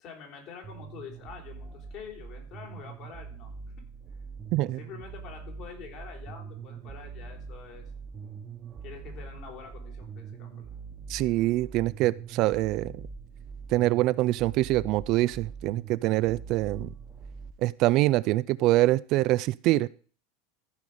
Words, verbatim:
O sea, mi mente era como tú dices, ah, yo monto skate, yo voy a entrar, me voy a parar. No. Simplemente para tú poder llegar allá donde puedes parar, ya eso es... Tienes que tener una buena condición física, ¿verdad? Sí, tienes que saber, tener buena condición física, como tú dices. Tienes que tener este estamina, tienes que poder este, resistir